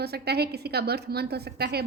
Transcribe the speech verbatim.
हो सकता है, किसी का बर्थ मंथ हो सकता है,